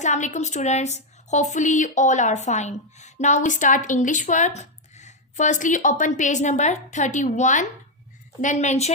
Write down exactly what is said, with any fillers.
Assalamu alaikum students, hopefully you all are fine. Now we start English work. Firstly, open page number thirty-one, then mention